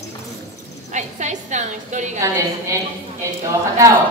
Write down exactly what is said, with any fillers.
はい、祭司さん一人がですね、えっと旗を